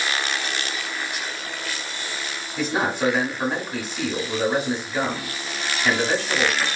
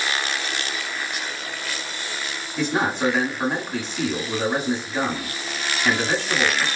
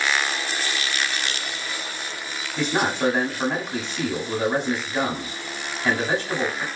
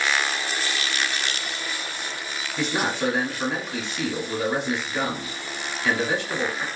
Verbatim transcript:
These nuts are then hermetically sealed with a resinous gum, and the vegetable